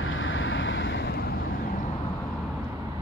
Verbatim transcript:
(no speech)